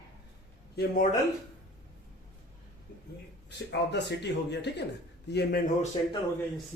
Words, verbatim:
ये model of the city हो गया, ठीक है ना। तो ये मेन रोड सेंटर हो गया, ये